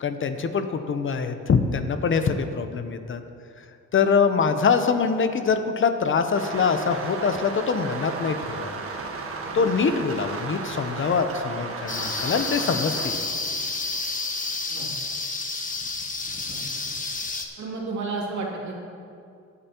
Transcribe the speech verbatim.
कारण त्यांचे पण कुटुंब आहेत. त्यांना पण हे सगळे प्रॉब्लेम येतात. तर अ, माझं असं म्हणणं आहे, की जर कुठला त्रास असला, असा होत असला, तर तो मनात नाही ठेवावा. तो नीट बोलावा, नीट समजावा समोरच्या माणसाला आणि ते समजतील. बरं. पण मग तुम्हाला असं वाटतं, की